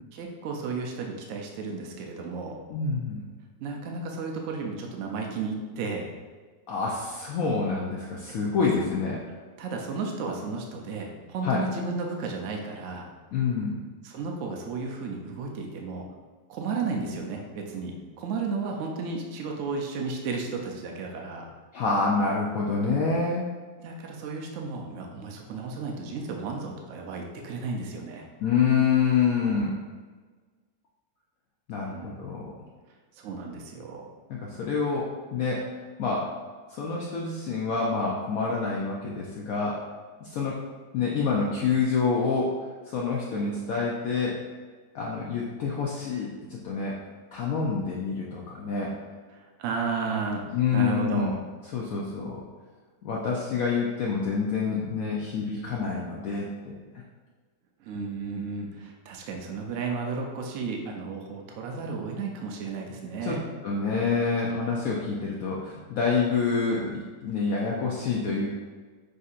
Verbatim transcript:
結構そういう人に期待してるんですけれども、なかなかそういうところにもちょっと生意気に言って、あ、そうなんですか。すごいですね。ただその人はその人で、ほんとにはい。自分の部下じゃないから、うん。その子がそういう風に動いていても困らないんですよね、別に。困るのはほんとに仕事を一緒にしてる人たちだけだから。はあ、なるほどね。だからそういう人も、「いや、お前そこ直さないと人生終わんぞ」とかは言ってくれないんですよね。うーん。なるほど。そうなんですよ。なんかそれをね、まあ、その人自身は、まあ、困らないわけですが、そのね、今の窮状をその人に伝えて、あの、言って欲しいってちょっとね、頼んでみるとかね。うーああ、なるほん、ど。そうそうそう。私が言っても全然ね、響かないのでって。うんうんうん。確かにそのぐらいまどろっこしい、あの、方法を取らざるを得ないかもしれないですちょっね。とね、話を聞いてると、だいぶ、いね、ややこしいという